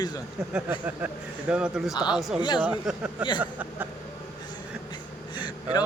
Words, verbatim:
reason. You don't want to lose the house also. Yes, we, yeah. You know,